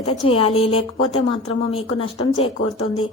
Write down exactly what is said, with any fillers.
అయితే చేయాలి, లేకపోతే మాత్రము మీకు నష్టం చేకూరుతుంది.